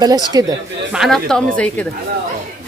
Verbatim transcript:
بلاش كده، معانا الطقم زي كده.